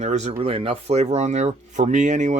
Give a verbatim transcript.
There isn't really enough flavor on there, for me anyway.